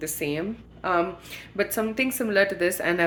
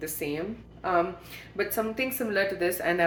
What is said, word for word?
the same, um, but something similar to this, and